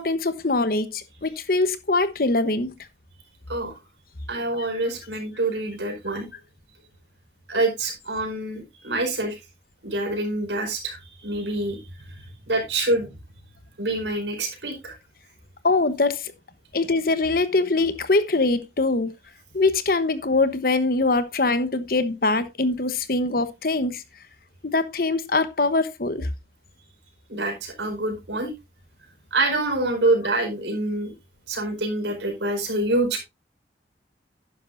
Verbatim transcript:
importance of knowledge, which feels quite relevant. Oh, I have always meant to read that one. It's on myself gathering dust. Maybe that should be my next pick. Oh, that's it is a relatively quick read too, which can be good when you are trying to get back into swing of things. The themes are powerful. That's a good point. I don't want to dive in something that requires a huge